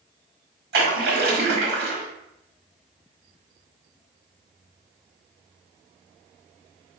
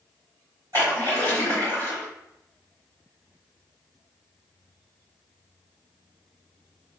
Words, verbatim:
(no speech)